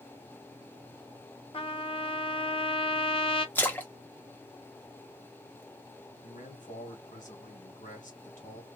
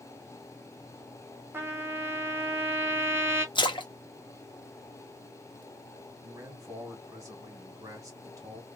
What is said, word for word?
He ran forward presently and grasped the tall